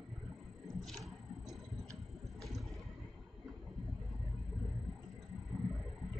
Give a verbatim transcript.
(no speech)